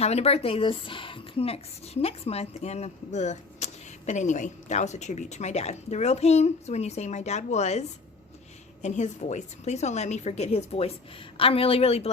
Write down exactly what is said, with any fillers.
having a birthday this next next month, and ugh. But anyway, that was a tribute to my dad. The real pain is when you say my dad was, and his voice. Please don't let me forget his voice. I'm really, really blessed.